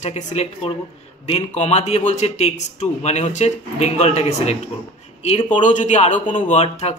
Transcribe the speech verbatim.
এটাকে সিলেক্ট করব, দেন কমা দিয়ে বলছে টেক্সট টু মানে হচ্ছে বেঙ্গলটাকে সিলেক্ট করব। এরপরেও যদি আরও কোনো ওয়ার্ড থাক